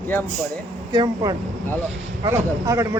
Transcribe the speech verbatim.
કેમ પડે કેમ પણ હાલો હાલો આગળ